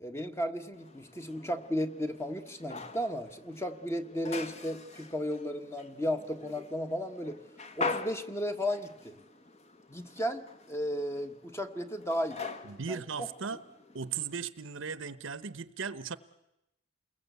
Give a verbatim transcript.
Benim kardeşim gitmişti, işte uçak biletleri falan yurt dışından gitti ama işte uçak biletleri, işte Türk Hava Yolları'ndan bir hafta konaklama falan böyle otuz beş bin liraya falan gitti. Git gel e, uçak bileti daha iyi. Bir yani hafta otuz beş bin liraya denk geldi. Git gel uçak